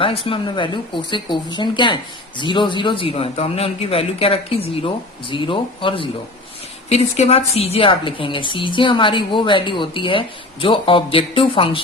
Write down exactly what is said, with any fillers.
इसमें हमने वैल्यू से कोफिशिएंट क्या है, जीरो जीरो जीरो है, तो हमने उनकी वैल्यू क्या रखी, जीरो जीरो और जीरो। फिर इसके बाद सीजे आप लिखेंगे। सीजे हमारी वो वैल्यू होती है जो ऑब्जेक्टिव फंक्शन